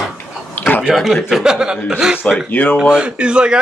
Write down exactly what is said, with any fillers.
He's just like, you know what? He's like,